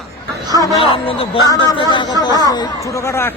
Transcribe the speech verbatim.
নারায়ণগঞ্জ বন্দর থেকে আগত ছোটখাটো